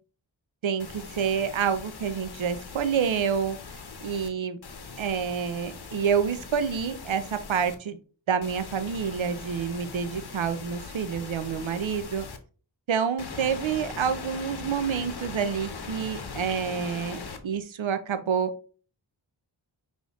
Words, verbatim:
Tem que ser algo que a gente já escolheu e, eh, e eu escolhi essa parte da minha família, de me dedicar aos meus filhos e ao meu marido. Então, teve alguns momentos ali que, eh, isso acabou